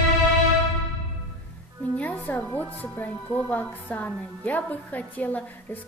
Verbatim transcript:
Меня зовут Собранькова Оксана. Я бы хотела рассказать